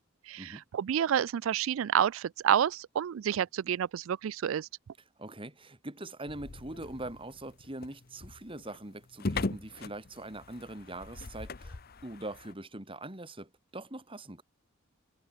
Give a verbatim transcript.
Mhm. Probiere es in verschiedenen Outfits aus, um sicherzugehen, ob es wirklich so ist. Okay. Gibt es eine Methode, um beim Aussortieren nicht zu viele Sachen wegzugeben, die vielleicht zu einer anderen Jahreszeit oder für bestimmte Anlässe doch noch passen?